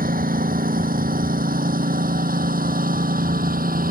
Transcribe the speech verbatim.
(no speech)